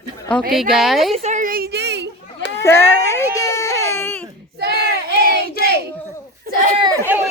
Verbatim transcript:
Okay, guys. Sir A J! Sir A J! Sir A J! Sir A